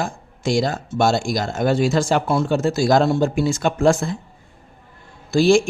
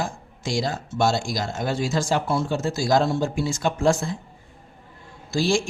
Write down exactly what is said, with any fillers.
तेरह, बारह, ग्यारह। अगर जो इधर से आप काउंट करते हैं तो ग्यारह नंबर पिन इसका प्लस है, तो ये